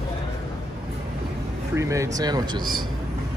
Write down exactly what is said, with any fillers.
Pre-made sandwiches.